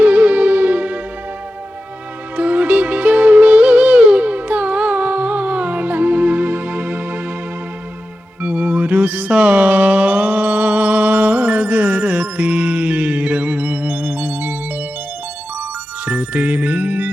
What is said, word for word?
ഒരു സാഗരതീരം ശ്രുതിമേ